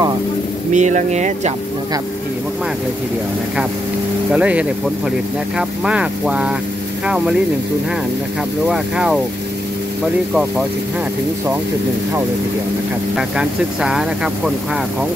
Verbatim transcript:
มีละแงจับนะครับดีมากๆเลยทีเดียวนะครับก็เลยเห็นผลผลิตนะครับมากกว่าข้าวมะลิหนึ่งศูนย์ห้านะครับหรือว่าข้าวมะลิกขอสิบห้าถึง สองจุดหนึ่ง เท่าเลยทีเดียวนะครับจากการศึกษานะครับค้นคว้าของ